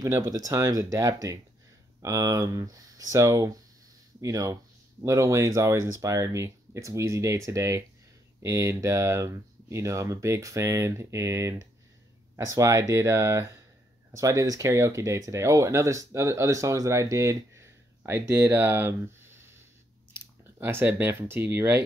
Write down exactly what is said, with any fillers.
keeping up with the times, adapting. Um, so, you know, Lil Wayne's always inspired me. It's Weezy Day today. And, um, you know, I'm a big fan. And that's why I did, uh, that's why I did this karaoke day today. Oh, another, other, other songs that I did. I did, um, I said Man from T V, right?